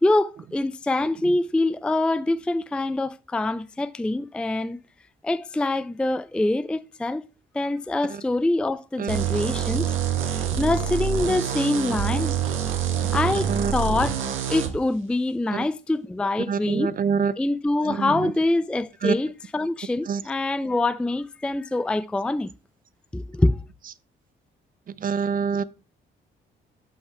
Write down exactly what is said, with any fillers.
You instantly feel a different kind of calm settling, and it's like the air itself tells a story of the generations nurturing the same line. I thought it would be nice to dive deep into how these estates function and what makes them so iconic.